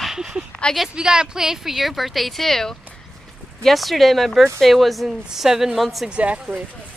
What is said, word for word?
I guess we got a plan for your birthday too. Yesterday my birthday was in seven months exactly.